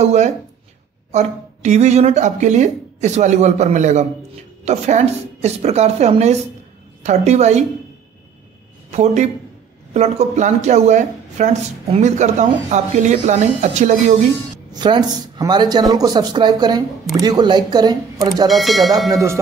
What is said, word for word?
हुआ है और टीवी यूनिट आपके लिए इस वाली वॉल पर मिलेगा। तो फ्रेंड्स, इस प्रकार से हमने इस थर्टी बाई फोर्टी प्लॉट को प्लान किया हुआ है। फ्रेंड्स, उम्मीद करता हूँ आपके लिए प्लानिंग अच्छी लगी होगी। फ्रेंड्स, हमारे चैनल को सब्सक्राइब करें, वीडियो को लाइक करें और ज़्यादा से ज़्यादा अपने दोस्तों